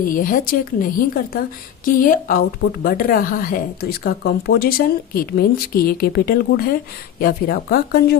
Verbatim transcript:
यह चेक नहीं करता कि ये आउटपुट बढ़ रहा है तो इसका कंपोजिशन, इट मीन्स कि ये कैपिटल गुड है या फिर आपका कंज्यूमर